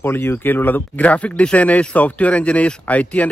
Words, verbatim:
ഇപ്പോൾ U കെയിലുള്ളതും graphic designers, software engineers, I T